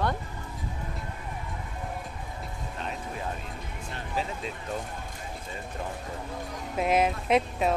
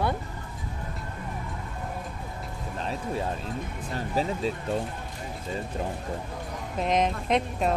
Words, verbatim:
One? Dai, tu hai San Benedetto, sei pronto. Perfetto.